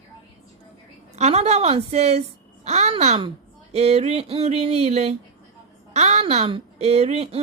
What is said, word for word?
Another one says, Anam eri nri niile. Anam eri